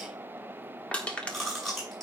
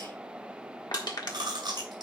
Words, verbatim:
(no speech)